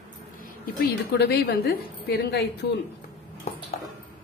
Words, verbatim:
இப்போ இது கூடவே வந்து பெருங்காயத்தூள்